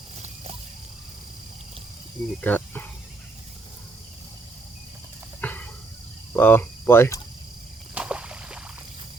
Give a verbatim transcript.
นี่ก็ปล่อย